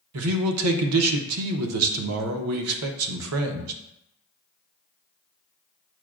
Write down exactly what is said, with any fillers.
If you will take a dish of tea with us tomorrow, we expect some friends.